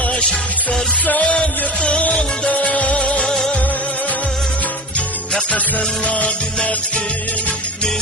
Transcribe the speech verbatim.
سرسان yıkıldı. Nefes Allah bilersin.